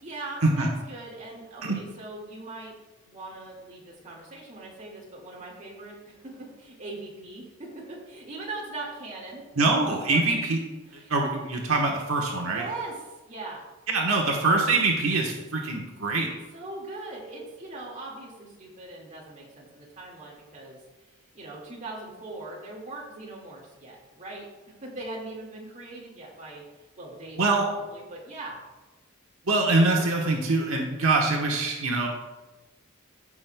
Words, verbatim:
Yeah, that's good, and okay, so you might wanna leave this conversation when I say this, but one of my favorite AVP, even though it's not canon, No, but AVP or you're talking about the first one, right? Yes! Yeah. Yeah, no, the first AVP is freaking great. So good. It's, you know, obviously stupid and doesn't make sense in the timeline because, you know, two thousand four, there weren't xenomorphs yet, right? They hadn't even been created yet by well, Data Well probably, but yeah. well, and that's the other thing too, and gosh, I wish, you know